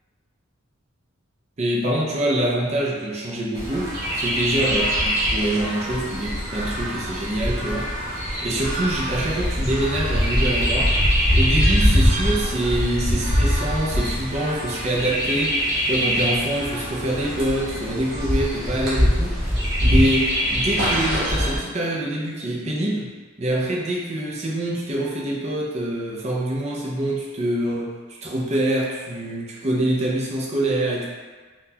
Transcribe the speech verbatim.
Et par contre, tu vois, l'avantage de changer de groupe, c'est que déjà, bah, tu découvres énormément de choses, tu découvres plein de trucs et c'est génial, tu vois. Et surtout, à chaque fois que tu déménages dans un nouvel endroit, au début, c'est sûr, c'est c'est stressant, c'est flippant, il faut se réadapter. Tu vois, quand t'es enfant, il faut se refaire des potes, il faut redécouvrir, t'es pas à l'aise et tout. Mais dès que tu as cette petite période au début qui est pénible, mais après, dès que c'est bon, tu t'es refait des potes, euh, enfin, ou du moins c'est bon, tu te, tu te repères, tu, tu connais l'établissement scolaire et tout.